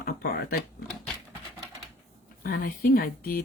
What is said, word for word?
apart. I, and I think I did